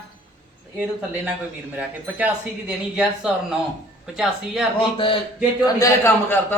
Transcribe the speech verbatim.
ਇਹਨੂੰ ਥੱਲੇ ਨਾ ਕੋਈ ਵੀਰ ਮੇਰਾ ਕੇ ਪਚਾਸੀ ਦੀ ਦੇਣੀ, ਯੈਸ ਔਰ ਨੋ। ਪਚਾਸੀ ਹਜ਼ਾਰ ਦੀ ਜੇ ਝੋਟੀ ਕੰਮ ਕਰਤਾ